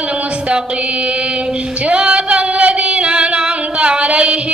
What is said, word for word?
المستقيم صراط الذين أنعمت عليهم